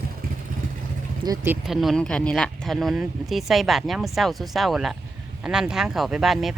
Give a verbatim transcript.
อยู่ติดถนนค่ะนี่ละถนนที่ใส่บาทย่ามมื้อเช้าสุเช้าละอันนั้นทางเขาไปบ้านแม่